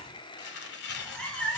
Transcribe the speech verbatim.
(no speech)